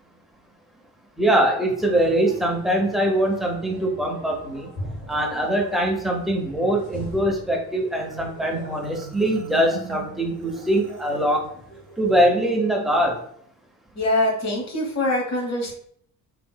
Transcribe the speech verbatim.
Yeah, it's a very sometimes I want something to pump up me, and other times something more introspective, and sometimes honestly just something to sing along to badly in the car. Yeah, thank you for our conversation.